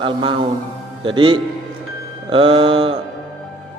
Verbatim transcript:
Al-Maun. Jadi eh,